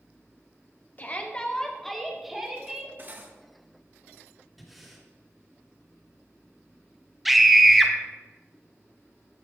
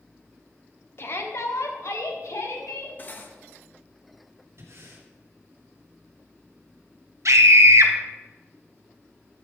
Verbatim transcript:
Panda var. Are you kidding me?